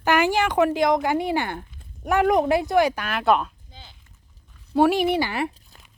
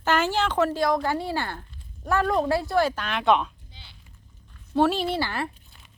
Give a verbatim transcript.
ตาเนี่ยคนเดียวกันนี่น่ะล่าลูกได้ช่วยตาก่อโมนี่นี่นะ